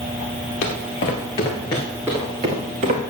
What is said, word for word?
(no speech)